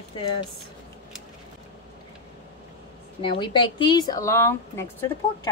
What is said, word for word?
this. Now we bake these along next to the pork chop.